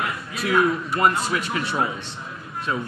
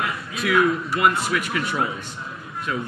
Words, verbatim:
to one switch controls. So